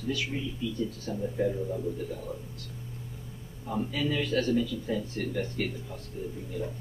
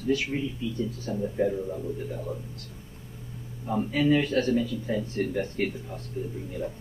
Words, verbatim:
This really feeds into some of the federal level developments. Um, and there's, as I mentioned, plans to investigate the possibility of bringing